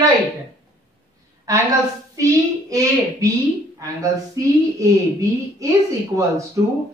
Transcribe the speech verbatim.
Right. Angle C A B, angle C A B is equals to